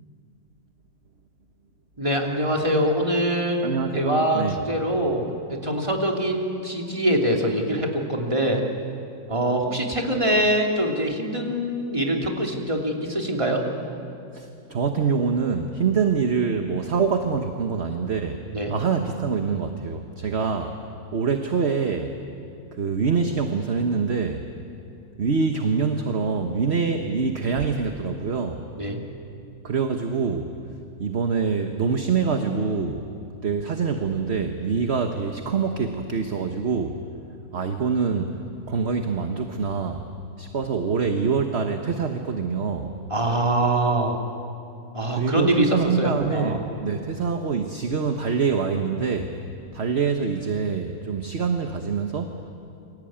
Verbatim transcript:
네, 안녕하세요. 오늘 안녕하세요. 대화 네. 주제로 정서적인 지지에 대해서 얘기를 해볼 건데, 어, 혹시 최근에 좀 이제 힘든 일을 겪으신 적이 있으신가요? 저 같은 경우는 힘든 일을 뭐 사고 같은 걸 겪은 건 아닌데, 아, 네, 하나 비슷한 거 있는 것 같아요. 제가 올해 초에 그 위내시경 검사를 했는데, 위경련처럼 위내, 위 궤양이 생겼더라고요. 네, 그래가지고 이번에 너무 심해가지고 그때 사진을 보는데 위가 되게 시커멓게 바뀌어 있어가지고 아, 이거는 건강이 정말 안 좋구나 싶어서 올해 이월 달에 퇴사를 했거든요. 아, 아, 그리고 그런 일이 퇴사한 있었었어요. 아, 다음에 네, 퇴사하고 이- 지금은 발리에 와 있는데 발리에서 이제 좀 시간을 가지면서